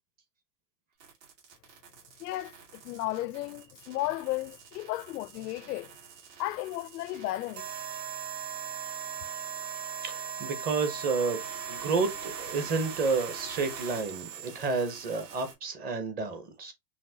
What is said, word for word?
Yes, acknowledging small wins keep us motivated and emotionally balanced. Because uh, growth isn't a straight line, it has uh, ups and downs.